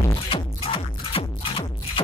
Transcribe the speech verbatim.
(no speech)